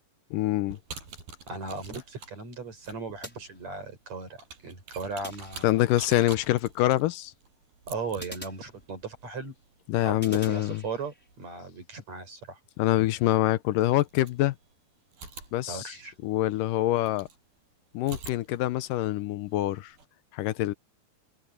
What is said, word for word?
إمم. انا اموت في الكلام ده، بس انا ما بحبش الع- الكوارع، يعني الكوارع أنت ما عندك بس يعني مشكلة في الكوارع بس؟ اه يعني لو مش متنضفة حلو لا يا او عم، فيها زفارة ما بيجيش معايا الصراحة. انا ما بيجيش معايا معايا كل ده، هو الكبدة بس، طرش. واللي هو ممكن كده مثلا الممبار، حاجات